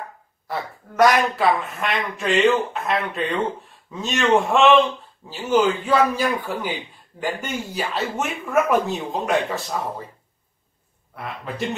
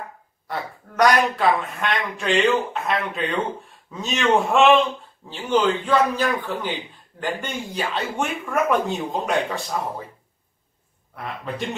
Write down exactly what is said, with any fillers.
à, đang cần hàng triệu, hàng triệu, nhiều hơn những người doanh nhân khởi nghiệp để đi giải quyết rất là nhiều vấn đề cho xã hội. À, và chính